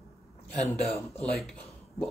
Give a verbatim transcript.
And um, like